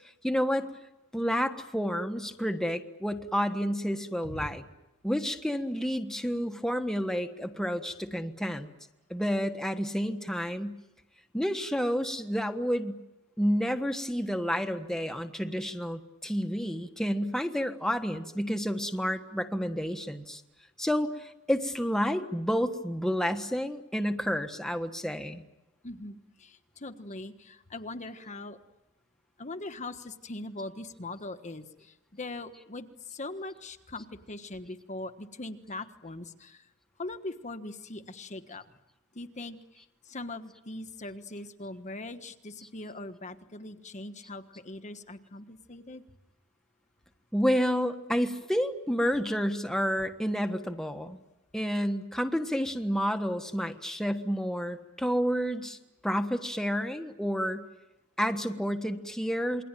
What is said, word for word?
You know what? Platforms predict what audiences will like, which can lead to formulaic approach to content. But at the same time, niche shows that would never see the light of day on traditional T V can find their audience because of smart recommendations. So it's like both blessing and a curse, I would say. Hmm. Totally. I wonder how I wonder how sustainable this model is. Though with so much competition before between platforms, how long before we see a shakeup? Do you think some of these services will merge, disappear, or radically change how creators are compensated? Well, I think mergers are inevitable, and compensation models might shift more towards profit sharing or ad supported tier